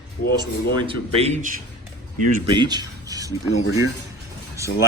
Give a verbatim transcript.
Who else we're going to? Beige. Here's Beige. Sleeping over here. So